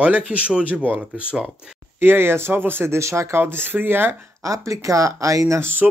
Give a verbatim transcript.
Olha que show de bola, pessoal. E aí é só você deixar a calda esfriar, aplicar aí na sua